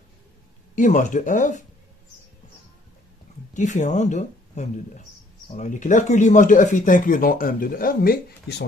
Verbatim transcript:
image de f différent de m de deux f. Alors il est clair que l'image de f est inclue dans m de deux f, mais ils sont